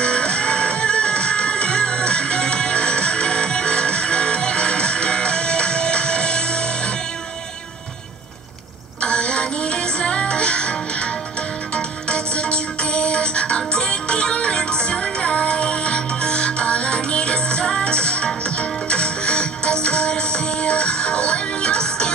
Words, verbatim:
That's what I feel when you're